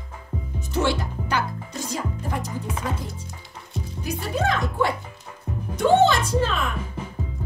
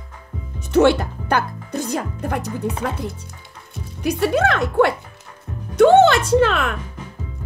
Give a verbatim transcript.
Что это? Так, друзья, давайте будем смотреть. Ты собирай, Коть. Точно!